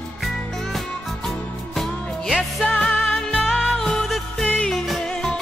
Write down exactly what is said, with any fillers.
And yes, I